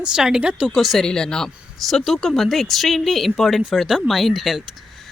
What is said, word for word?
ஸ்டாண்டிங்காக தூக்கம் சரியில்லைனா. ஸோ தூக்கம் வந்து extremely important for the mind health.